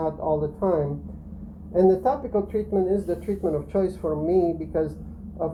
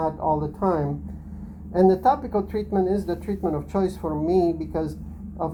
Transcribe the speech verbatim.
all the time. And the topical treatment is the treatment of choice for me because